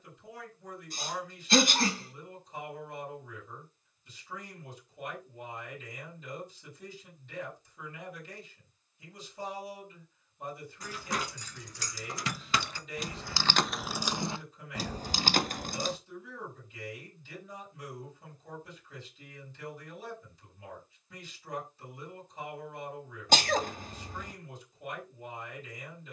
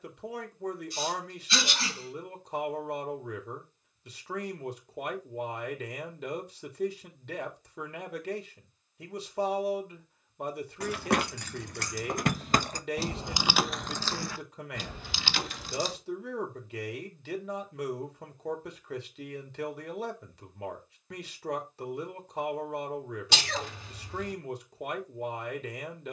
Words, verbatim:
The point where the army struck the little Colorado River, the stream was quite wide and of sufficient depth for navigation. He was followed by the three infantry brigades at the day's interval between the commands. Thus the rear brigade did not move from Corpus Christi until the eleventh of March. The army struck the little Colorado River. The stream was quite wide and